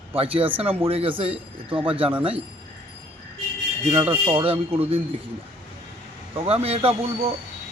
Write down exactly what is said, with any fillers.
বাইচে আছে না মরে গেছে এ তো আমার জানা নাই। দিনাটা শহরে আমি কোনোদিন দেখি না। তবে আমি এটা বলবো